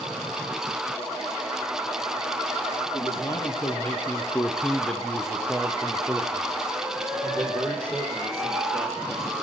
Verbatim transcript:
It was not until nineteen fourteen that he was recalled from the Philippines. And then very shortly,